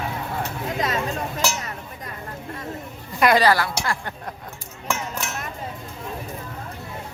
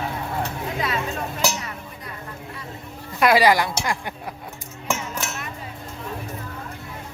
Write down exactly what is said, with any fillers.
ไม่ด่าไม่ลงไม่ด่าไม่ด่าหลังบ้านเลยไม่ด่าหลังบ้าน